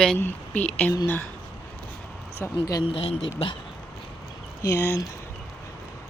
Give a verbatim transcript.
ten p m na. So, ang ganda, di ba? Yan.